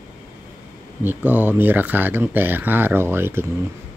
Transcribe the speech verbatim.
นี่ก็มีราคาตั้งแต่ห้าร้อยถึง